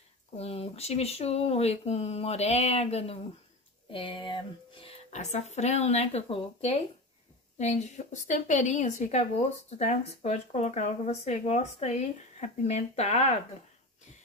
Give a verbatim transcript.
com chimichurri, com orégano, é, açafrão, né, que eu coloquei. Gente, os temperinhos fica a gosto, tá? Você pode colocar o que você gosta aí, apimentado,